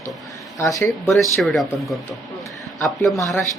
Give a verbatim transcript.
असे बरेचसे व्हिडिओ आपण करतो. आपलं महाराष्ट्र